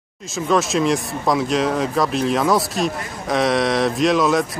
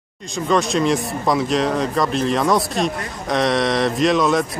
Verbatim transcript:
Dzisiejszym gościem jest pan Gabriel Janowski, wieloletni